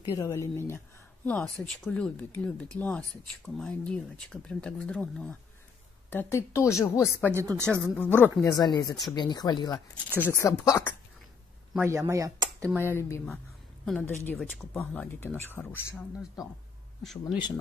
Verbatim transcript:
Пировали меня. Ласочку любит, любит, ласочку, моя девочка. Прям так вздрогнула. Да ты тоже, господи, тут сейчас в рот мне залезет, чтобы я не хвалила чужих собак. Моя, моя, ты моя любимая. Ну, надо же девочку погладить, она ж хорошая у нас, да. Ну, чтобы, видишь,